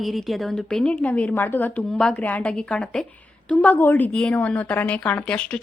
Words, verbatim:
ಈ ರೀತಿಯಾದ ಒಂದು ಪೆಂಡೆಂಟ್ನ ವೇರ್ ಮಾಡಿದಾಗ ತುಂಬ ಗ್ರ್ಯಾಂಡಾಗಿ ಕಾಣುತ್ತೆ. ತುಂಬ ಗೋಲ್ಡ್ ಇದೆಯೇನೋ ಅನ್ನೋ ಥರನೇ ಕಾಣುತ್ತೆ, ಅಷ್ಟು